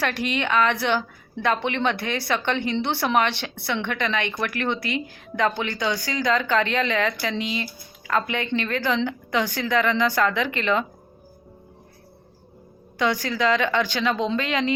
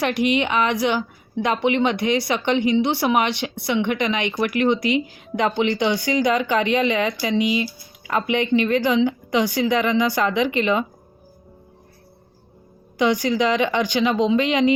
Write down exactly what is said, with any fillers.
साठी आज दापोलीमध्ये सकल हिंदू समाज संघटना एकवटली होती। दापोली तहसीलदार कार्यालयात त्यांनी आपलं एक निवेदन तहसीलदारांना सादर केलं। तहसीलदार अर्चना बोंबे यांनी